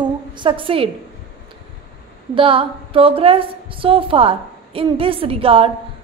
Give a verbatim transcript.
to succeed. The progress so far in this regard